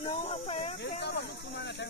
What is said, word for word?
Não, Rafael,